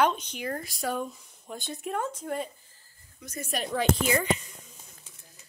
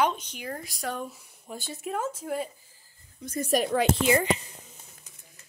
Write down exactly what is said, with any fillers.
out here, so let's just get on to it. I'm just going to set it right here.